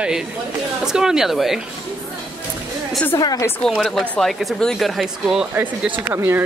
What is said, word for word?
Right. Let's go around the other way. This is Sahara High School and what it looks like. It's a really good high school. I suggest you come here.